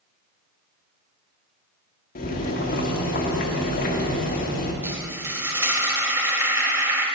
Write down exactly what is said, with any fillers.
(no speech)